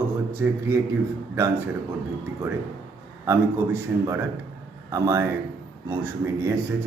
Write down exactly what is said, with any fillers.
হচ্ছে ক্রিয়েটিভ ডান্সের উপর ভিত্তি করে। আমি কবি সেন বারাট, আমায় মৌসুমি নিয়ে এসেছে।